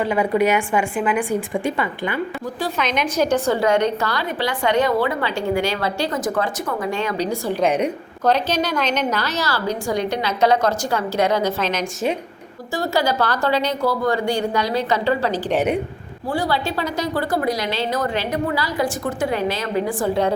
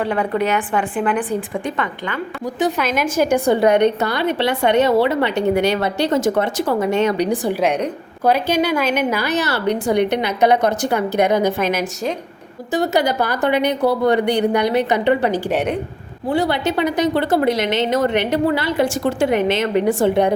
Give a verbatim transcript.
வரக்கூடிய சுவாரஸ்யமான சீன்ஸ் பற்றி பார்க்கலாம். முத்து ஃபைனான்ஷியர்கிட்ட சொல்கிறாரு, கார் இப்போல்லாம் சரியாக ஓட மாட்டேங்குதுனே, வட்டி கொஞ்சம் குறைச்சிக்கோங்கண்ணே அப்படின்னு சொல்கிறாரு. குறைக்கன்னா நான் என்ன நாயா அப்படின்னு சொல்லிட்டு நக்கலாக குறைச்சி காமிக்கிறாரு அந்த ஃபைனான்ஷியர். முத்துவுக்கு அதை பார்த்த உடனே கோபம் வருது, இருந்தாலுமே கண்ட்ரோல் பண்ணிக்கிறாரு. முழு வட்டி பணத்தையும் கொடுக்க முடியலண்ணே, இன்னும் ஒரு ரெண்டு மூணு நாள் கழிச்சு கொடுத்துட்றேன்னே அப்படின்னு சொல்கிறாரு